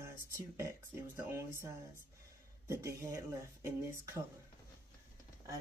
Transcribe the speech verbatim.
Size two X. It was the only size that they had left in this color.